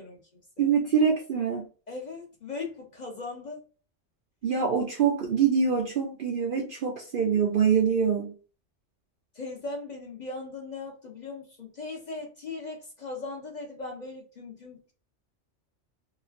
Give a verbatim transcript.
kimse. Şimdi T-Rex mi? Evet ve bu kazandı. Ya o çok gidiyor, çok gidiyor ve çok seviyor, bayılıyor. Teyzem benim bir anda ne yaptı biliyor musun? Teyze T-Rex kazandı dedi. Ben böyle güm güm